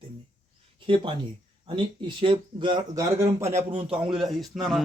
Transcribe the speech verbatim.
त्यांनी. हे पाणी आहे. आणि शे गार गार गरम पाणी आपण म्हणतो आंघोळीला स्नान